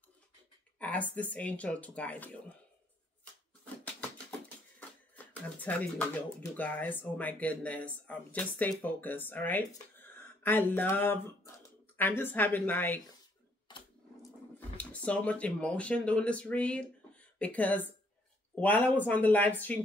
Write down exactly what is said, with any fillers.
Ask this angel to guide you. I'm telling you, you, you guys, oh my goodness. Um, just stay focused, all right? I love, I'm just having like so much emotion doing this read, because while I was on the live stream